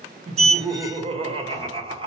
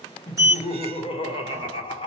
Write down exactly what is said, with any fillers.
(no speech)